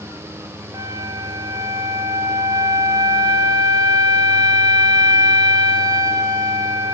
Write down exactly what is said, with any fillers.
(no speech)